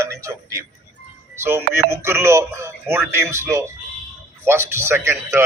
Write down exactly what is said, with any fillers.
నుంచి ఒక team. So మీ ముగ్గురులో మూడు టీమ్స్ లో ఫస్ట్ సెకండ్ థర్డ్